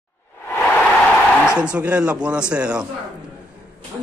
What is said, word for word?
Vincenzo Grella, buonasera.